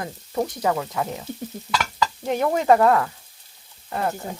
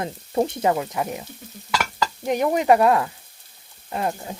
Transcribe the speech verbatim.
동시 작업을 잘해요. 근데 요거에다가 어,